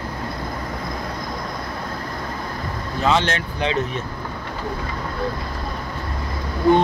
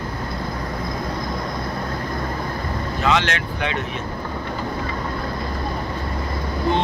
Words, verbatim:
यहाँ लैंडस्लाइड हुई है।